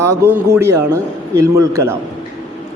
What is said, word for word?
ഭാഗവും കൂടിയാണ് ഇൽമുൽ കലാം.